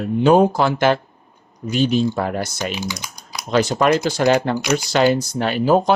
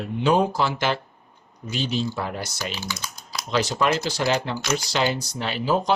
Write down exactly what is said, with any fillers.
no contact reading para sa inyo. Okay, so para ito sa lahat ng earth signs na no